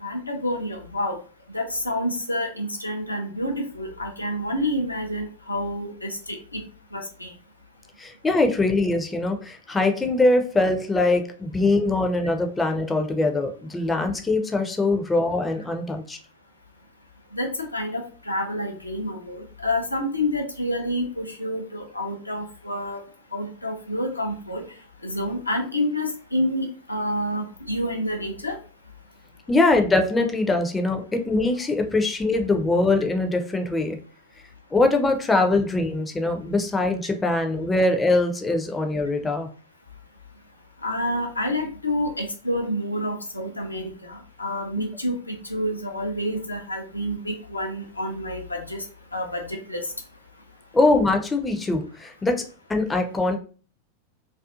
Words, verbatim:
Patagonia, wow, that sounds uh, instant and beautiful. I can only imagine how esti- it must be. Yeah, it really is. You know, hiking there felt like being on another planet altogether. The landscapes are so raw and untouched. That's a kind of travel I dream about. Uh, something that really push you to out of uh, out of your comfort zone and immerse in uh, you in the nature. Yeah, it definitely does. You know, it makes you appreciate the world in a different way. What about travel dreams? You know, beside Japan, where else is on your radar? Uh, I like to explore more of South America. Uh, Machu Picchu is always uh, has been big one on my budget uh, budget list. Oh, Machu Picchu. That's an icon